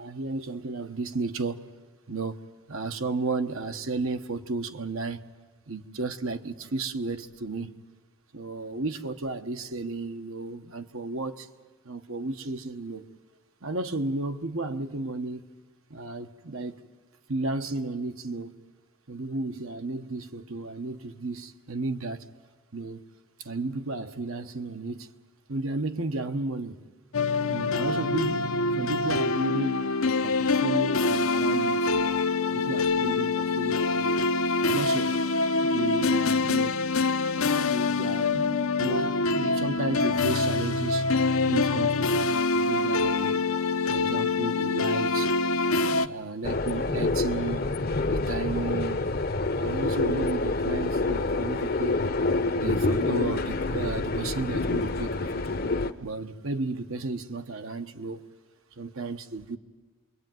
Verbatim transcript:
hearing something of this nature, you know, uh, someone uh, selling photos online, it just like it feels weird to me. So which photo are they selling, you know, and for what, and for which reason, you know. And also, you know, people are making money uh, like freelancing on it, you know. Some people will say, I need this photo, I need to this, I need that, you know, and you people are freelancing on it, and they are making their own money. And also, some people are building portfolio around it. People are building portfolio around it. And also, they, they, they are, you know, sometimes they face challenges when it comes to social media. For example, the light, uh, like the lighting, the timing, and also maybe the price that you need to pay the photo of the, uh, the person that you want to take the photo. But maybe the person is not around, you know. Sometimes they do